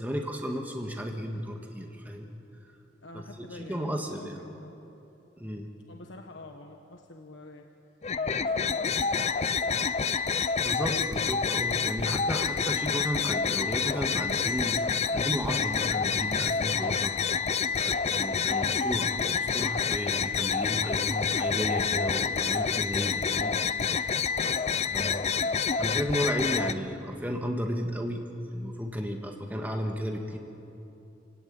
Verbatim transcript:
الزمالك اصلا نفسه مش عارف يجيب بطولات كتير، فاهم؟ اه بس خدت بالي. شيكا مؤثر يعني. امم هو بصراحة اه هو مؤثر و بالظبط بالظبط اه يعني حتى حتى شيكا مثلا كان الاغنيه كده بتاعت ألفين ألفين وعشرة مثلا شيكا ألفين وعشرة كان كان اسطوره اسطوره حرفيا يعني كان بيجيب خياليه كده وكان فنيه، فاهم؟ انا شايف ان هو لعيب يعني حرفيا اندر ريتد قوي، المفروض كان يبقى في مكان اعلى من كده بكتير.